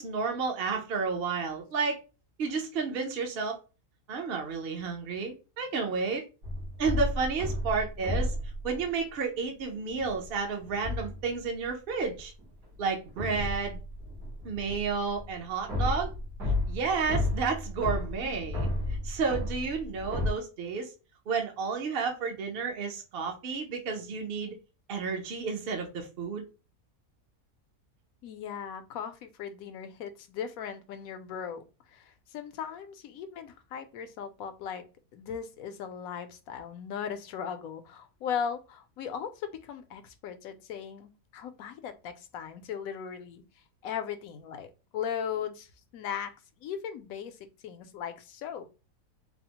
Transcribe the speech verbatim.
normal after a while. Like, you just convince yourself, I'm not really hungry. I can wait. And the funniest part is when you make creative meals out of random things in your fridge, like bread, mayo, and hot dog. Yes, that's gourmet. So, do you know those days when all you have for dinner is coffee because you need energy instead of the food? Yeah, coffee for dinner hits different when you're broke. Sometimes you even hype yourself up like this is a lifestyle, not a struggle. Well, we also become experts at saying, I'll buy that next time to literally everything like clothes, snacks, even basic things like soap.